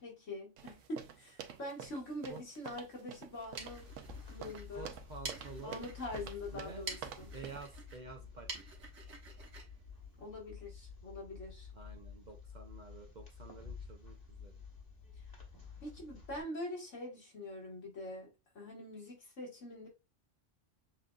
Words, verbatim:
Peki. Ben çılgın bebişin arkadaşı Banu muydu? Banu tarzında davranıştım. Beyaz, beyaz patik. Olabilir, olabilir. Aynen, doksanlar, doksanların çılgın kızları. Peki ben böyle şey düşünüyorum bir de. Hani müzik seçiminde